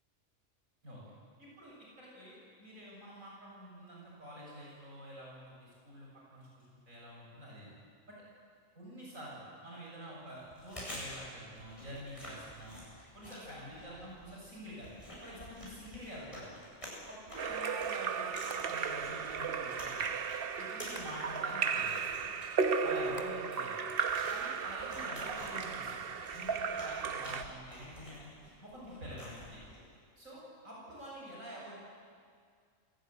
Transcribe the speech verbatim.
Okay. ఇప్పుడు ఇక్కడికి మీరు మనం మాట్లాడుకుంటుందంతా కాలేజ్ లైఫ్‌లో ఎలా ఉంటుంది, స్కూల్ పక్కన నుంచి చూసుకుంటే ఎలా ఉంటుంది అది ఇది. బట్ కొన్ని సార్లు మనం ఏదైనా ఒక టూర్‌కి వెళ్ళాలనుకుంటున్నాం, జర్నీ చేస్తున్నాం. కొన్నిసార్లు ఫ్యామిలీతో వెళ్తాం, కొన్నిసార్లు సింగిల్‌గా. ఫర్ ఎగ్జాంపుల్ సింగిల్‌గా వెళ్తాం. కూర్చొని మాట్లాడడానికి ఆ ఎవరు తెలియదు. కానీ ఆ రోజు ఎలా ఫీల్ చేస్తారు? ఎందుకు ఇలా చేస్తున్నావు? దేనికోసం? ముఖం తిప్పేలాగా ఉంది. సో, అప్పుడు వాళ్ళని ఎలా అవాయిడ్